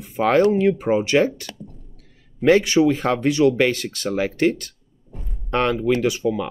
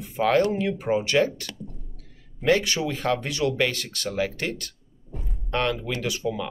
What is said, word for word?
File, New Project. Make sure we have Visual Basic selected and Windows for Mac.